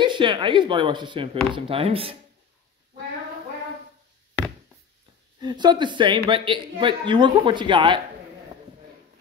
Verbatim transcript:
use, I use body wash as shampoo sometimes. Well, well. It's not the same, but it, yeah. but you work with what you got.